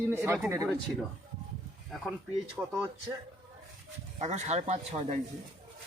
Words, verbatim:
দিন এরকম করে ছিল, এখন পিএইচ কত হচ্ছে? এখন সাড়ে পাঁচ ছয় দাঁড়িয়েছে।